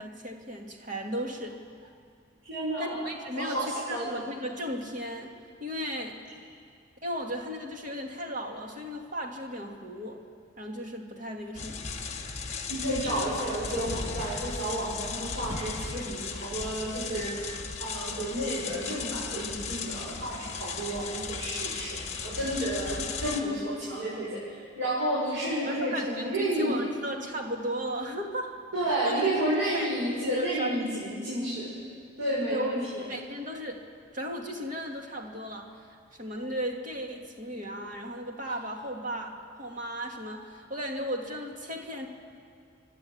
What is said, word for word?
切片全都是。天哪！但我一直没有去看过那个正片，因为因为我觉得它那个就是有点太老了，所以那个画质有点糊，然后就是不太那个什么。你可以找一些有些网站，就小网站，他们画这些视频，好多就是啊国内的正版的引进的画，好多可以试一试。我真的觉得真不错，强烈推荐。然后你是而且感觉这期我知道差不多了。对，你可以从任意一集的任意集进去，对，没问题。每天都是，主要是我剧情真的都差不多了，什么那 gay 情侣啊，然后那个爸爸、后爸、后妈什么，我感觉我这样切片